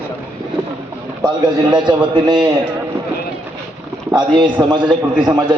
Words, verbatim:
पालघर जिल्ह्याच्या वतीने आदिवासी समाजाच्या कृती समाजाच्या